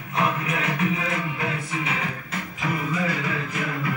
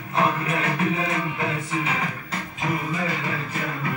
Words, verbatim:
Ağredilen besine, tüvereceğim.